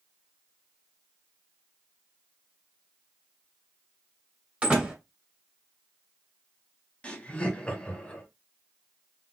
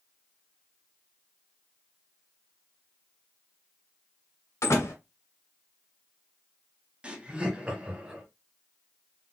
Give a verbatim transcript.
(no speech)